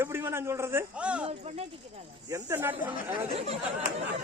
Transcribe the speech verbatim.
எப்படிமா நான் சொல்றது எந்த நாட்டு